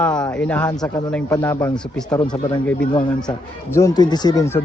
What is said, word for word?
inahan sa kanunay panabang so pista ron sa barangay Binwangan sa June twenty-seven. So